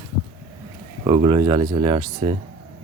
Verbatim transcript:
ওগুলোই জালি চলে আসছে।